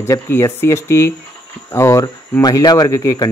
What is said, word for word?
जबकि S C S T और महिला वर्ग के